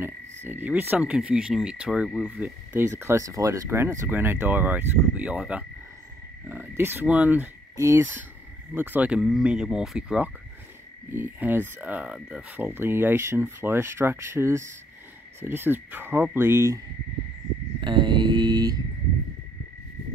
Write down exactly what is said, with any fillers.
So there is some confusion in Victoria with it. These are classified as granites or granodiorites, could be either. Uh, this one is, looks like a metamorphic rock. It has uh, the foliation flow structures. So this is probably a